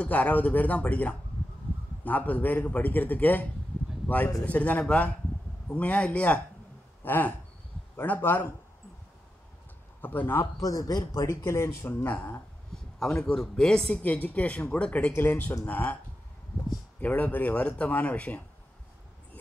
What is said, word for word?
அறுபது பேர் தான் படிக்கிறான், நாற்பது பேருக்கு படிக்கிறதுக்கே வாய்ப்பு இல்லை. சரிதானேப்பா? உண்மையா இல்லையா? ஆ வேணால் பாருங்க. அப்போ நாற்பது பேர் படிக்கலைன்னு சொன்னால், அவனுக்கு ஒரு பேசிக் எஜுகேஷன் கூட கிடைக்கலன்னு சொன்னால் எவ்வளோ பெரிய வருத்தமான விஷயம்.